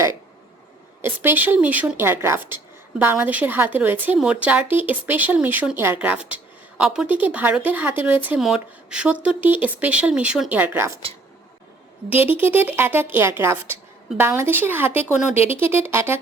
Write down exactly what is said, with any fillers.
Special mission aircraft. বাংলাদেশের হাতে রয়েছে মোট চারটি স্পেশাল মিশন এয়ারক্রাফট, অপরদিকে ভারতের হাতে রয়েছে মোট সত্তরটি special mission aircraft. Dedicated attack aircraft. বাংলাদেশের হাতে কোনো ডেডিকেটেড অ্যাটাক